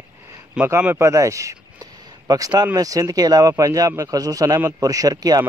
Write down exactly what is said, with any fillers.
मकाम पैदाइश पाकिस्तान में सिंध के अलावा पंजाब में खसूसन अहमदपुर, शर्किया में